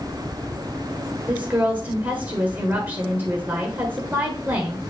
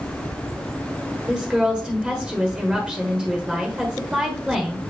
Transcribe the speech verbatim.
This girl's tempestuous eruption into his life had supplied flame,